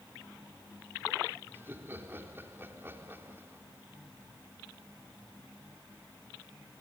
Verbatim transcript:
(no speech)